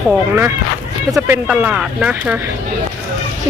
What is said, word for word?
ของนะก็จะเป็นตลาดนะฮะ